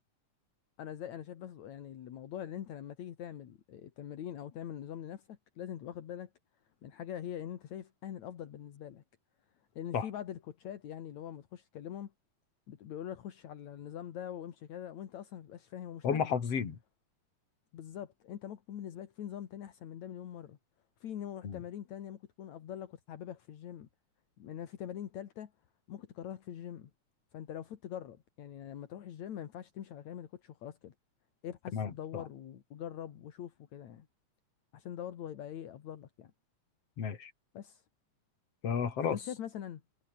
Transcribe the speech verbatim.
انا زي انا شايف بس يعني الموضوع اللي انت لما تيجي تعمل آه، تمرين او تعمل نظام لنفسك لازم تبقى واخد بالك من حاجه، هي ان انت شايف اهل الافضل بالنسبه لك. لان في صح. بعض الكوتشات يعني اللي هو لما تخش تكلمهم بت- بيقولوا لك خش على النظام ده وامشي كده، وانت اصلا ما بتبقاش فاهم ومش هم فاهم. حافظين. بالظبط، انت ممكن يكون بالنسبه لك في نظام تاني احسن من ده مليون مره، في نوع مم. تمارين تانية ممكن تكون افضل لك وتحببك في الجيم، انما في تمارين تالتة ممكن تكرهك في الجيم. فانت لو المفروض تجرب، يعني لما تروح الجيم ما ينفعش تمشي على كلام الكوتش وخلاص كده، ابحث تمام ودور صح. و- وجرب وشوف وكده يعني، عشان ده برضه هيبقى ايه افضل لك يعني. ماشي. بس طب انت شايف فخلاص. مثلا